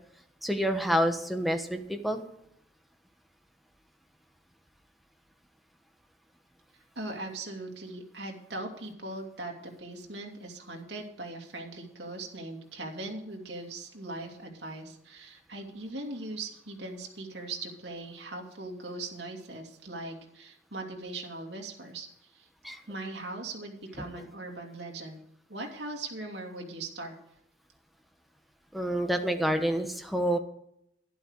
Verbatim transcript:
to your house to mess with people? Oh, absolutely. I'd tell people that the basement is haunted by a friendly ghost named Kevin who gives life advice. I'd even use hidden speakers to play helpful ghost noises like motivational whispers. My house would become an urban legend. What house rumor would you start? Mm, that my garden is home